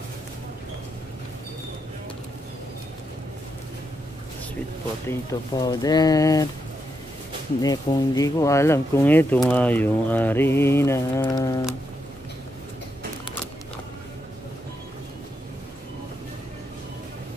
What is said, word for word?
Sweet potato powder. Hindi, kung hindi ko alam kung ito nga yung harina.